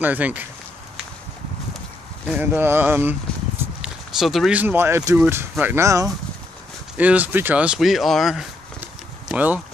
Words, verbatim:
I think. And um, so the reason why I do it right now is because we are, well,